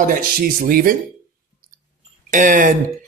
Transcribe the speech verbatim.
that she's leaving. And